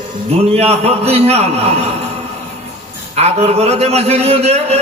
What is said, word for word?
দুনিয়া হতে আদর করে দে মাঝে